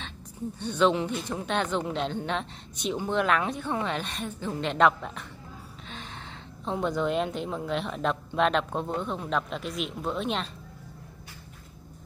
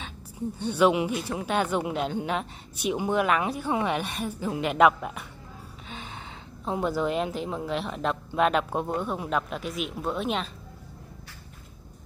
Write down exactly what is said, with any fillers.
Dùng thì chúng ta dùng để nó chịu mưa nắng chứ không phải là dùng để đập ạ. Hôm vừa rồi em thấy mọi người họ đập, va đập có vỡ không? Đập là cái gì cũng vỡ nha.